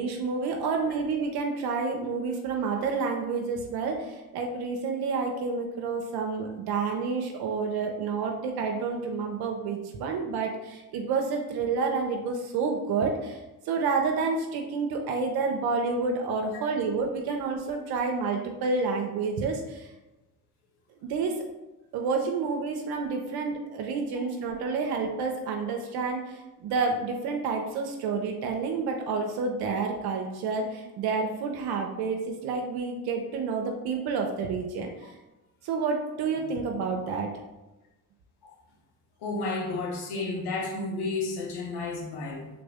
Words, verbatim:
English movie, or maybe we can try movies from other language as well. Like recently I came across some Danish or uh, Nordic, I don't remember which one, but it was a thriller and it was so good. So rather than sticking to either Bollywood or Hollywood, we can also try multiple languages. These watching movies from different regions not only help us understand the different types of storytelling, but also their culture, their food habits. It's like we get to know the people of the region. So what do you think about that? Oh my god, same. That movie is such a nice vibe.